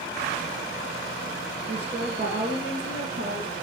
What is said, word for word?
Restore the olive into the pot.